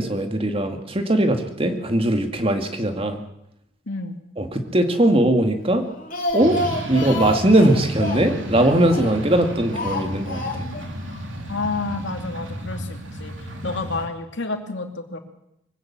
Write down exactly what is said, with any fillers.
그래서 애들이랑 술자리 가질 때 안주를 육회 많이 시키잖아. 음. 어, 그때 처음 먹어보니까 어? 이거 맛있는 음식이었네? 라고 하면서 난 깨달았던 경험이 있는 것 같아. 아, 맞아, 맞아. 그럴 수 있지. 너가 말한 육회 같은 것도 그렇고.